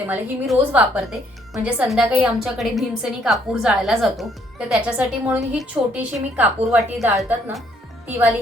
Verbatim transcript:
मला ही मी रोज वापरते. म्हणजे संध्याकाळी आमच्याकडे भीमसेनी कापूर जाळला जातो, तर त्याच्यासाठी म्हणून ही छोटीशी मी कापूर वाटी जाळतात ना ती वाली